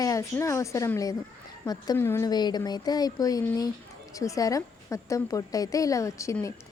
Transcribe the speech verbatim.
వేయాల్సిన అవసరం లేదు. మొత్తం నూనె వేయడం అయితే అయిపోయింది. చూసారా, మొత్తం పొట్టు అయితే ఇలా వచ్చింది.